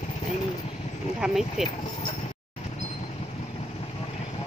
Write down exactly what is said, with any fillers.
ไอ้นี่ยังทำไม่เสร็จ